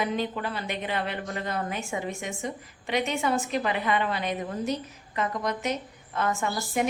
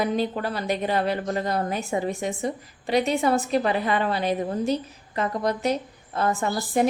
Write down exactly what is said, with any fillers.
అన్నీ కూడా మన దగ్గర అవైలబుల్గా ఉన్నాయి సర్వీసెస్. ప్రతి సమస్యకి పరిహారం అనేది ఉంది. కాకపోతే ఆ సమస్యని